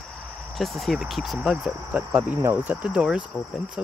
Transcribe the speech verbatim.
just to see if it keeps some bugs out. But Bubby knows that the door is open, so